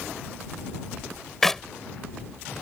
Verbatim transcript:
(no speech)